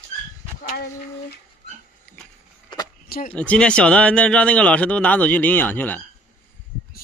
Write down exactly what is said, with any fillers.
可爱的咪咪。今天小的那让那个老师都拿走去领养去了。